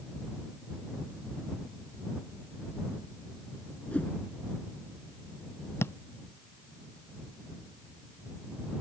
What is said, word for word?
(no speech)